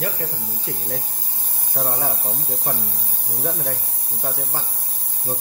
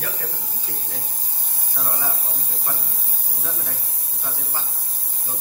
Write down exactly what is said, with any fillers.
nhấc cái phần nhấn chỉ lên, sau đó là có một cái phần hướng dẫn ở đây, chúng ta sẽ vặn